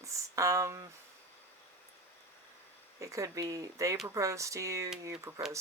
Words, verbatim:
Um, it could be they propose to you, you propose